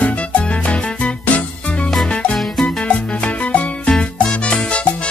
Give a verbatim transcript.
(no speech)